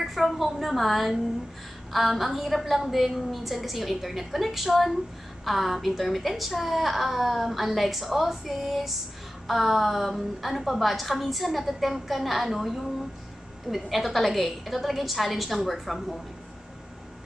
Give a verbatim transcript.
Work from home naman, um, ang hirap lang din minsan kasi yung internet connection, um, intermittent siya, um, unlike sa office, um, ano pa ba, tsaka minsan natatempt ka na ano, yung, eto talaga eh, eto talaga yung challenge ng work from home.